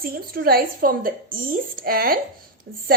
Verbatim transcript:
seems to rise from the east and